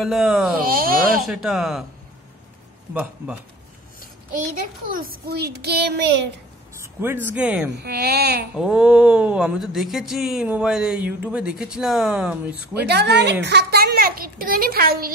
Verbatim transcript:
সেটা বাহ বাহ এই দেখো স্কুইড গেমের স্কুইডস গেম হ্যাঁ ও আমি তো দেখেছি মোবাইলে ইউটিউবে দেখেছিলাম স্কুইড গেম এটা অনেক খতরনাক একটুখানি ভাঙলি